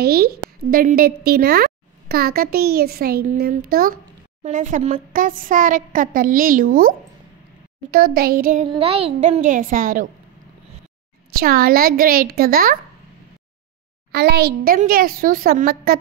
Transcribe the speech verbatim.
దండెత్తిన కాకతీయ సైన్యంతో మన సమ్మక్క సారక్క తల్లిలు ఎంతో ధైర్యంగా యుద్ధం చేశారు. చాలా గ్రేట్ కదా. అలా యుద్ధం చేస్తూ సమ్మక్క